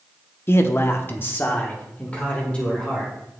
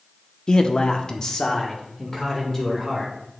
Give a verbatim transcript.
He had laughed and sighed and caught him to her heart.